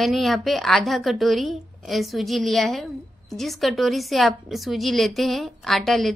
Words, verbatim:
मैंने यहाँ पे आधा कटोरी सूजी लिया है। जिस कटोरी से आप सूजी लेते हैं, आटा लेते